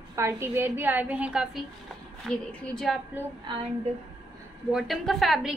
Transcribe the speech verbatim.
Party wear भी आए हुए हैं काफ़ी, ये देख लीजिए आप लोग। एंड बॉटम का फैब्रिक